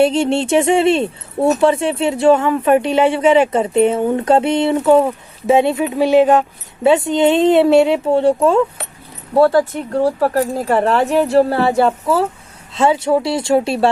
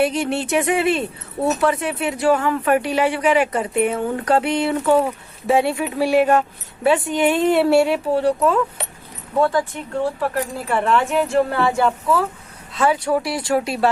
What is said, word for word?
नीचे से भी, ऊपर से फिर जो हम फर्टिलाइज वगैरह करते हैं उनका भी उनको बेनिफिट मिलेगा। बस यही है मेरे पौधों को बहुत अच्छी ग्रोथ पकड़ने का राज है, जो मैं आज आपको हर छोटी छोटी बात